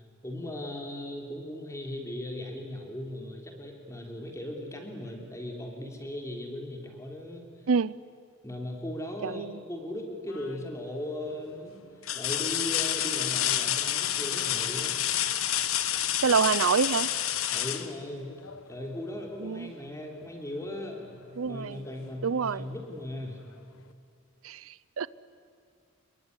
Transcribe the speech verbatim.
cũng ờ, cũng cũng hay hay bị gà đi nhậu mà chắc đấy, mà thường mấy kẻ đó trên cánh mà tại vì toàn đi xe về bên nhà trọ đó, Ừ, mà mà khu đó, trời. khu Thủ Đức cái đường xa lộ ờ, rồi đi ờ, đi vòng vòng vòng vòng khu Hà Nội á. Xe lộ Hà Nội hả? Ừ đúng rồi, trời khu đó là có công Ừ, an mà, công an nhiều á, đúng toàn rồi, toàn toàn đúng toàn rồi. toàn núp mà.